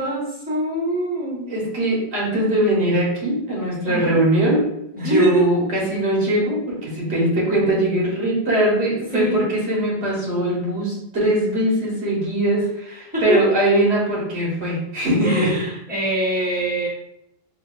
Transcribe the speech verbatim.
pasó? Es que antes de venir aquí a nuestra Ajá. reunión, yo casi no llego, porque si te diste cuenta llegué re tarde, fue Sí. porque se me pasó el bus tres veces seguidas, pero adivina por qué fue. Eh,